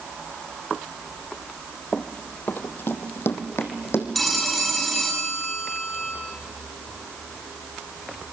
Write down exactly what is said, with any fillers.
(no speech)